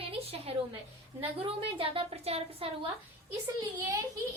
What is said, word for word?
यानी शहरों में, नगरों में ज्यादा प्रचार प्रसार हुआ, इसलिए ही